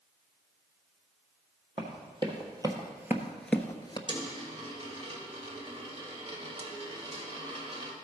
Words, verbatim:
(no speech)